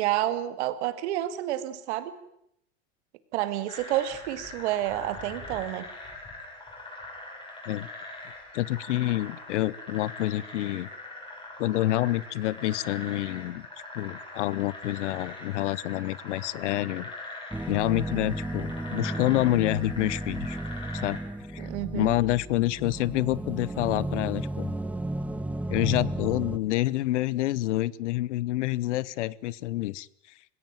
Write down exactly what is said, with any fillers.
a, um, a, a criança mesmo, sabe? Pra mim, isso que é o difícil, é, até então, né? É. Tanto que eu, uma coisa que, quando eu realmente estiver pensando em, tipo, alguma coisa, um relacionamento mais sério, e realmente estiver, tipo, buscando a mulher dos meus filhos, sabe? Uma Uhum. das coisas que eu sempre vou poder falar pra ela, tipo, eu já tô desde os meus dezoito, desde os meus dezessete pensando nisso.